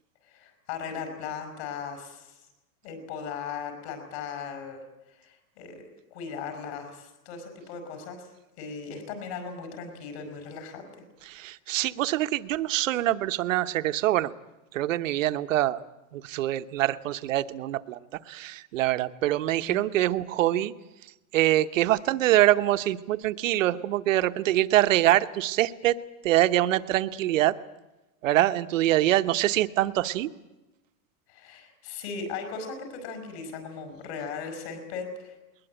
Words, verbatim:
arreglar plantas, eh, podar, plantar, eh, cuidarlas, todo ese tipo de cosas. Eh, es también algo muy tranquilo y muy relajante. Sí, vos sabés que yo no soy una persona a hacer eso. Bueno, creo que en mi vida nunca, nunca tuve la responsabilidad de tener una planta, la verdad. Pero me dijeron que es un hobby eh, que es bastante, de verdad, como así, muy tranquilo. Es como que de repente irte a regar tu césped te da ya una tranquilidad, ¿verdad? En tu día a día. No sé si es tanto así. Sí, hay cosas que te tranquilizan, como regar el césped,